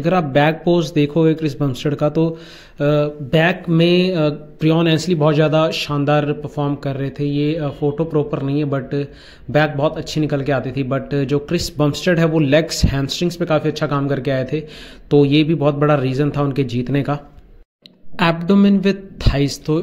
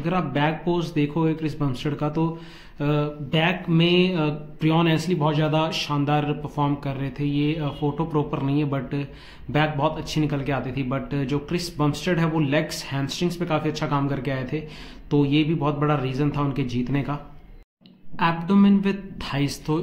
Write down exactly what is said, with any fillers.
अगर आप back post देखोगे क्रिस बमस्टेड का तो बैक में क्रियॉन एंसली बहुत ज़्यादा शानदार परफॉर्म कर रहे थे। ये फोटो प्रॉपर नहीं है बट बैक बहुत अच्छी निकल के आती थी। बट जो क्रिस बमस्टेड है वो लेग्स हैमस्ट्रिंग्स पे काफ़ी अच्छा काम करके आए थे, तो ये भी बहुत बड़ा रीज़न था उनके जीतने का। एब्डोमेन विथ थाइस, तो